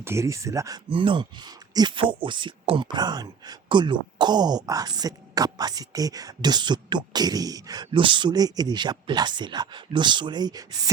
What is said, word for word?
guérir cela. Non, il faut aussi comprendre que le corps a cette capacité de s'auto-guérir. Le soleil est déjà placé là. Le soleil, c'est